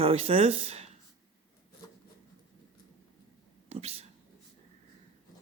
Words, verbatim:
choices. Oops.